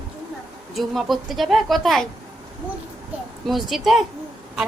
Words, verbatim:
জুম্মা পড়তে যাবে কোথায়? মসজিদে। মসজিদে?